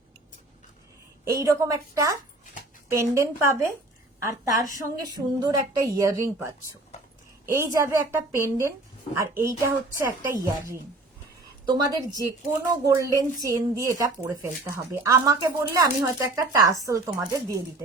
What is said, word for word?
এইরকম একটা পেন্ডেন্ট পাবে আর তার সঙ্গে সুন্দর একটা ইয়াররিং পাচ্ছ। এই যাবে একটা পেন্ডেন্ট আর এইটা হচ্ছে একটা ইয়াররিং। তোমাদের যে কোনো গোল্ডেন চেন দিয়ে এটা পরে ফেলতে হবে। আমাকে বললে আমি হয়তো একটা টাসেল তোমাদের দিয়ে দিতে